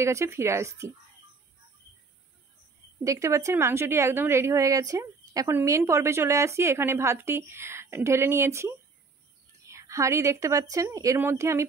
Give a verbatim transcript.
কাছে ফিরে আসছি। দেখতে পাচ্ছেন মাংসটি একদম রেডি হয়ে গেছে। এখন মেন পর্বে চলে আসি। এখানে ভাতটি ঢেলে নিয়েছি। হাঁড়ি দেখতে পাচ্ছেন, এর মধ্যে আমি